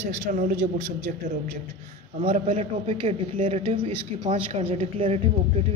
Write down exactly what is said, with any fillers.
Extra knowledge about subject और object. हमारा पहला टॉपिक है डिक्लेरेटिव, इसकी पांच कांड है, डिक्लेरेटिव, ऑप्टेटिव,